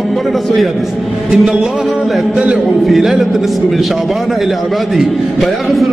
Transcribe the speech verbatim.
নম্বরে এটা সহিহ হাদিস ইন্নাল্লাহা লা ইয়াতালিউ ফি লাইলাতিন নিসফি মিন শাবান ইলা ইবাদিহি ফায়াগফিরু